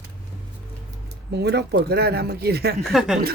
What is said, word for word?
มึงไม่ต้องปลดก็ได้นะเมื่อกี้เนี่ย